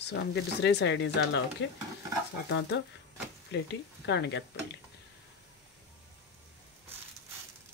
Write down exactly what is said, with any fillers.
So आमगे दुसरे सायडी जाला ओके. सो आतां आतां प्लेटी काण घेत पडली.